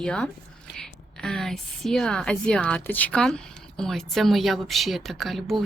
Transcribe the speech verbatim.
Сія, Сія азіаточка. Ой, це моя взагалі така любов.